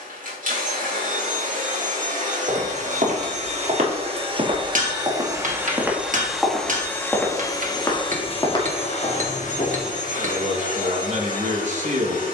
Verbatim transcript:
It was for many years sealed.